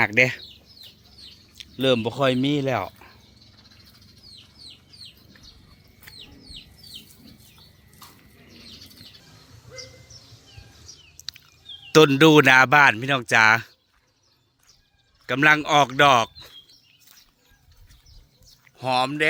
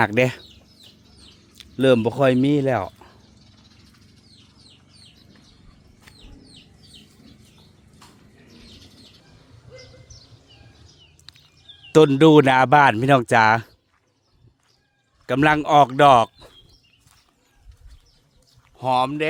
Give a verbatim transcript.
หักเด้เริ่มบ่ค่อยมีแล้วต้นดูหน้าบ้านพี่น้องจ๋ากำลังออกดอกหอมเด้